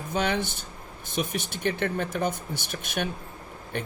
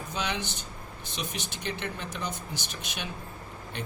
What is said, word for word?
advanced sophisticated method of instruction